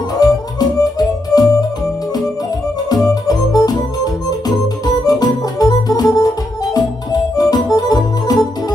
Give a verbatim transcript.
(no speech)